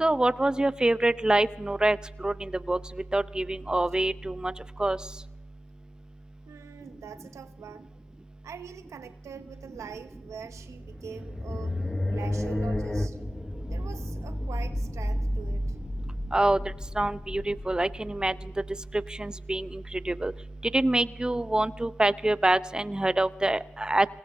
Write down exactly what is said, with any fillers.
So, what was your favorite life Nora explored in the books without giving away too much, of course? Hmm, that's a tough one. I really connected with a life where she became a glaciologist. There was a quiet strength to it. Oh, that sounds beautiful. I can imagine the descriptions being incredible. Did it make you want to pack your bags and head off the